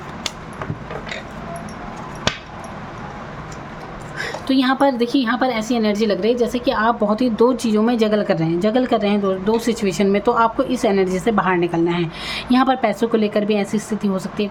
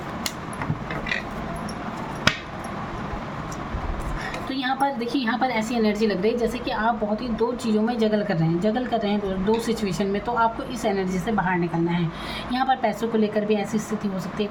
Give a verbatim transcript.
तो यहाँ पर देखिए, यहाँ पर ऐसी एनर्जी लग रही है जैसे कि आप बहुत ही दो चीज़ों में जगल कर रहे हैं जगल कर रहे हैं दो दो सिचुएशन में। तो आपको इस एनर्जी से बाहर निकलना है। यहाँ पर पैसों को लेकर भी ऐसी स्थिति हो सकती है,